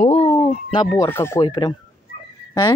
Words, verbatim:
О, набор какой прям. А?